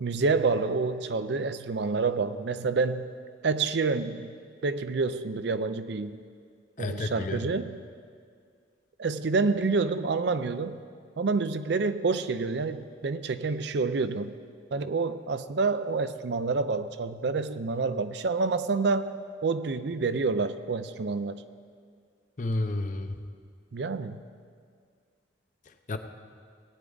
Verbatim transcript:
Müziğe bağlı, o çaldığı enstrümanlara bağlı. Mesela ben Ed Sheeran, belki biliyorsundur, yabancı bir Evet, e, evet biliyorum. şarkıcı. Eskiden dinliyordum, anlamıyordum. Ama müzikleri hoş geliyordu. Yani beni çeken bir şey oluyordu. Hani o aslında o enstrümanlara bağlı, çaldıkları enstrümanlar bağlı. Bir şey anlamazsan da o duyguyu veriyorlar o enstrümanlar. Hmm. Yani Ya